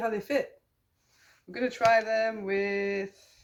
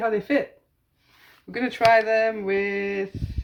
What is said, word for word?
how they fit. I'm gonna try them with